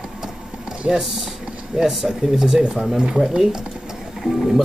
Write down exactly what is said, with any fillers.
Yes, yes, I think this is it if I remember correctly. We must